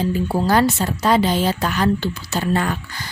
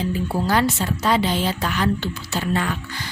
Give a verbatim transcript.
lingkungan serta daya tahan tubuh ternak.